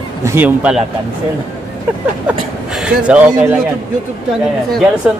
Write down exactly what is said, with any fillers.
Yung pala, cancel. Sir, so okay lang YouTube, yan. YouTube channel, yeah, sir. Gelson